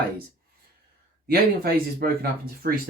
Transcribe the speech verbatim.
phase. The alien phase is broken up into three stages.